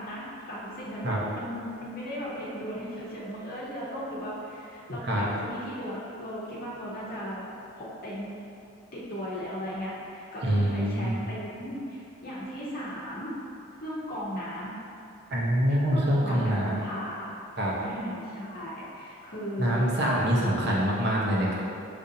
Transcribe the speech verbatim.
นะถามจริงอะมันมันครับมันไม่ได้แบบเอ็นดูอะไรเฉยๆบังเอิญเรือล่มหรือว่าเราคขาดรับพื้นที่ที่เรือเราคิดว่าเราน่าจะพกเต็นท์ติดตัวอยู่แล้วอะไรเงี้ยก็อืมีไฟแช็กเต็มนท์อย่างที่สามเครื่องกรองน้อ๋อำเครื่องเครื่องกรองน้ำประปาครับอาใช่คือน้ำสะอาดนี่สำคัญมากๆเลยนะครับ